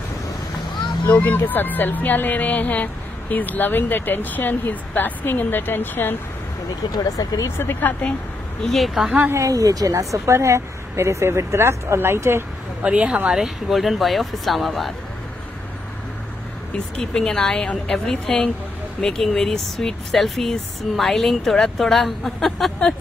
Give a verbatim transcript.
लोग इनके साथ सेल्फियां ले रहे हैं। He is loving the tension, he is basking in the tension. देखिए थोड़ा सा करीब से दिखाते हैं। ये कहाँ है? ये जिन्ना सुपर है, मेरे फेवरेट दरख्त और लाइट है। और ये हमारे golden boy of Islamabad. He is keeping an I on everything, making very sweet selfies, smiling थोड़ा थोड़ा